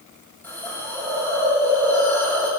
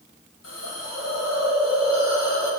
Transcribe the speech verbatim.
(no speech)